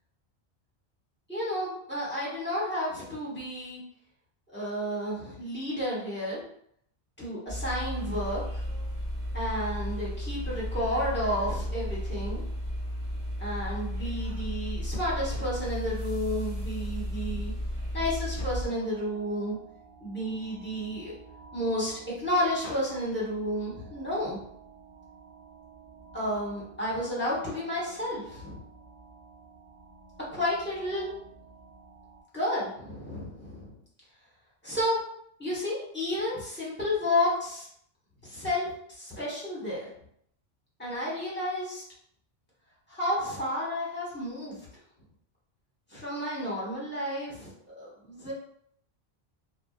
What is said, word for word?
You know, uh, I do not have to be a leader here to assign work and keep a record of everything and be the smartest person in the room, be the nicest person in the room, be the most acknowledged person in the room. No, um, I was allowed to be myself, a quiet little girl. So, you see, even simple walks felt special there, and I realized how far I have moved from my normal life uh, with